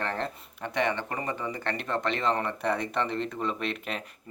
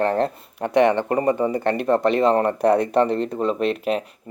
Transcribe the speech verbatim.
இருக்கிறாங்க. அத்தை அந்த குடும்பத்தை வந்து கண்டிப்பாக பழி வாங்கணும் அத்தை, அதுக்கு தான் அந்த வீட்டுக்குள்ளே போயிருக்கேன்.